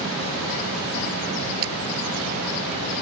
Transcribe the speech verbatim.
(no speech)